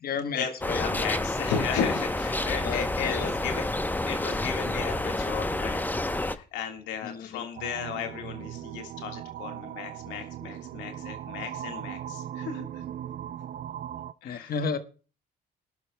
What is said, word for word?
You're That's mixed, why right? I'm X. and, and it was given it was given me as a joke, right? And uh, from Mm. there, everyone just, just started to call me Max, Max, Max, Max, eh, Max, and Max.